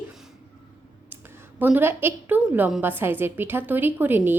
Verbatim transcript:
বন্ধুরা একটু লম্বা সাইজের পিঠা তৈরি করে নিয়ে